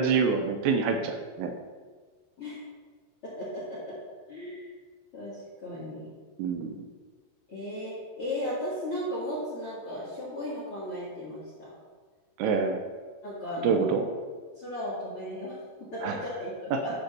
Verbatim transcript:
自由はもう手に入っちゃうよね。確かに。うん。ええ、ええ、私なんかもっとなんかしょぼいの考えてました。ええ。なんかあどういうこの、と？空を飛べるようなんじゃないかな。